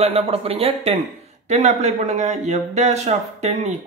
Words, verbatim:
என்ன பண்ண போறீங்க ten ten அப்ளை பண்ணுங்க f dash of ten